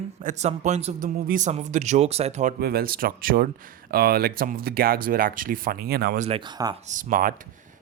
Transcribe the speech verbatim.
at some points of the movie. Some of the jokes I thought were well structured. Uh, like some of the gags were actually funny, and I was like, ha, smart.